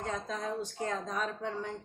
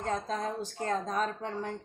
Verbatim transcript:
जाता है, उसके आधार पर मैं